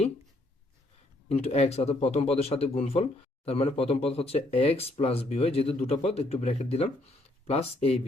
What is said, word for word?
Into x, অর্থাৎ প্রথম পদের সাথে গুণফল, তার মানে প্রথম পদ হচ্ছে এক্স প্লাস বি হয়, যেহেতু দুটো পদ একটু ব্র্যাকেট দিলাম, প্লাস এ বি।